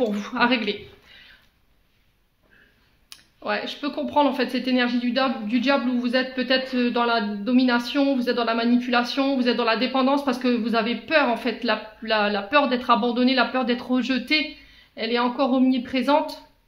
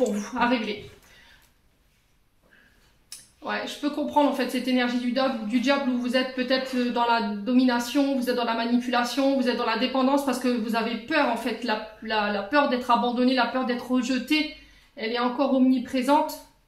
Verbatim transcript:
pour vous à régler. Ouais, je peux comprendre en fait cette énergie du diable, du diable où vous êtes peut-être dans la domination, vous êtes dans la manipulation, vous êtes dans la dépendance parce que vous avez peur en fait, la, la, la peur d'être abandonné, la peur d'être rejeté, elle est encore omniprésente.